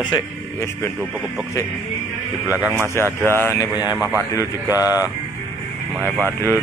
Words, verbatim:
Sih, guys, pintu kebek sih. Di belakang masih ada, ini punya Emma Fadil juga, Emma Fadil